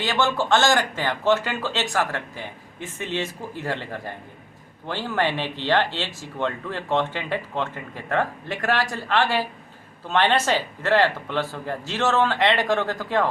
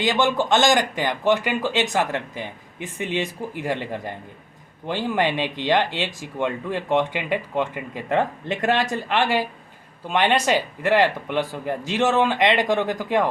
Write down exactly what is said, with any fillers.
Variable को अलग रखते हैं, कांस्टेंट को एक साथ रखते हैं, इसलिए इसको इधर लेकर जाएंगे। तो वही मैंने किया, एक्स इक्वल टू एक कांस्टेंट है तो कांस्टेंट की तरह लिख रहा है, चल आ गए। तो माइनस है, इधर आया तो प्लस हो गया। जीरो और वन ऐड करोगे तो क्या हो